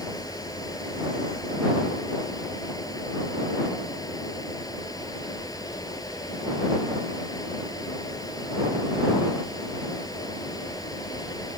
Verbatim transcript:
(no speech)